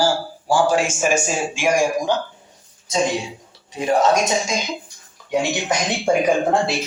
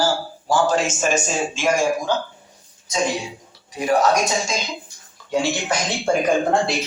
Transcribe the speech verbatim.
वहां पर इस तरह से दिया गया पूरा। चलिए फिर आगे चलते हैं, यानी कि पहली परिकल्पना देख